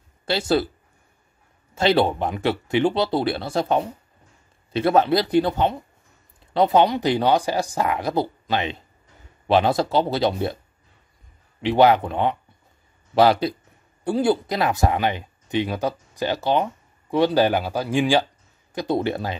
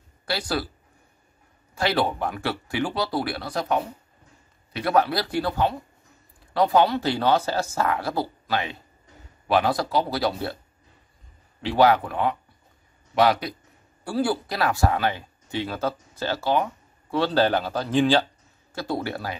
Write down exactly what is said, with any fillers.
cái sự thay đổi bản cực thì lúc đó tụ điện nó sẽ phóng. Thì các bạn biết khi nó phóng, nó phóng thì nó sẽ xả cái tụ này và nó sẽ có một cái dòng điện đi qua của nó. Và cái ứng dụng cái nạp xả này thì người ta sẽ có cái vấn đề là người ta nhìn nhận cái tụ điện này